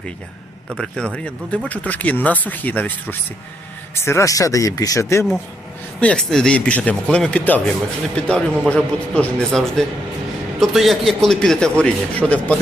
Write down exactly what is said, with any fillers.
Горіння. Добре, активне горіння. Ну, димочок трошки на сухій навіть стружці. Сира ще дає більше диму. Ну, як дає більше диму? Коли ми піддавлюємо. Якщо не піддавлюємо, може бути теж не завжди. Тобто, як, як коли підете в горіння, що не впаде.